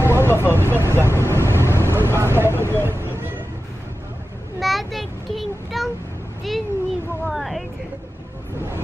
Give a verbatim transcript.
والله فاضي ما في زحمه. Magic Kingdom Disney World.